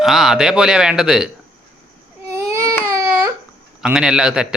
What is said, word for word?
ആ അതേപോലെയാ വേണ്ടത്. അങ്ങനെയല്ല, അത് തെറ്റാ.